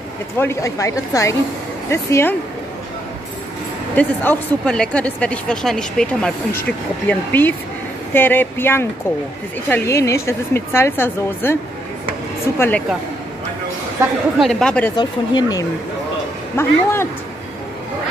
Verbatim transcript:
Jetzt wollte ich euch weiter zeigen. Das hier, das ist auch super lecker. Das werde ich wahrscheinlich später mal ein Stück probieren. Beef Terre Bianco. Das ist italienisch. Das ist mit Salsa-Soße. Super lecker. Sag, ruf mal den Baba, der soll von hier nehmen. Mach nur.